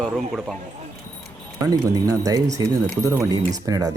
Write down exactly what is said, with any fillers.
Room கொடுப்பாங்க. வண்டிக்கு வந்தீங்கன்னா தயவு செய்து இந்த குதிரை வண்டியை மிஸ் பண்ணிடாது.